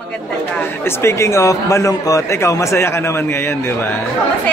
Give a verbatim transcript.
Maganda ka. Speaking of malungkot, ikaw masaya ka naman ngayon, di ba?